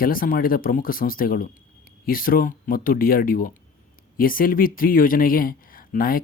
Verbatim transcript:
ಕೆಲಸ ಮಾಡಿದ ಪ್ರಮುಖ ಸಂಸ್ಥೆಗಳು ಇಸ್ರೋ ಮತ್ತು D R D O. S L V three ಯೋಜನೆಗೆ ನಾಯಕ